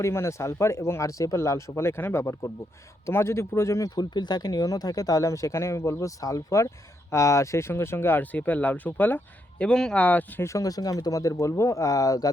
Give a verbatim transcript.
পরিমাণে সালফার এবং আরসিএফের লাল সুফলা এখানে ব্যবহার করব। তোমার যদি পুরো জমি ফুলফিল থাকে, নিয়নও থাকে, তাহলে আমি সেখানে আমি বলবো সালফার, সেই সঙ্গে সঙ্গে আরসিএফের লাল সুফলা এবং সেই সঙ্গে সঙ্গে আমি তোমাদের বলবো